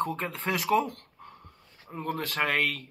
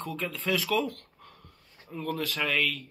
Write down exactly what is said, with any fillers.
we'll get the first goal. I'm going to say